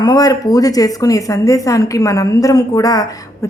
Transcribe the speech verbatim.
అమ్మవారి పూజ చేసుకుని ఈ సందేశానికి మనందరం కూడా